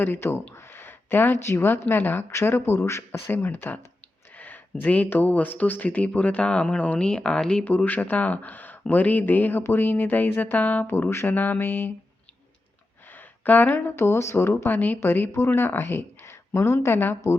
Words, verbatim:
करीतो त्या जीवात्म्याला क्षरपुरुष असे म्हणतात. जे तो वस्तुस्थिती पुरता म्हणोनी आली पुरुषता वरी देहपुरी निदैजता पुरुष नामे. कारण तो स्वरूपाने परिपूर्ण आहे म्हणून त्याला